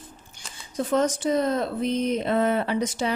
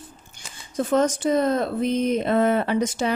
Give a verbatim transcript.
So first uh, we uh, understand